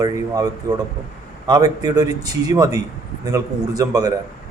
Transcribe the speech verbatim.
കഴിയും ആ വ്യക്തിയോടൊപ്പം. ആ വ്യക്തിയുടെ ഒരു ചിരി മതി നിങ്ങൾക്ക് ഊർജം പകരാൻ.